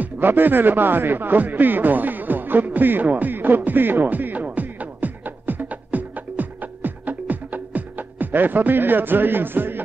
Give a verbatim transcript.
Va bene le mani, continua, continua, continua. È famiglia Zais.